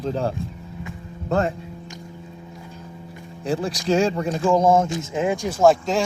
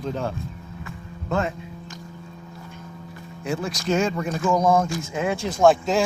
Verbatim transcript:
it up. But it looks good. We're going to go along these edges like this.